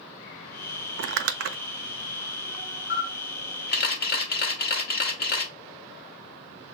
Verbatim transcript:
(no speech)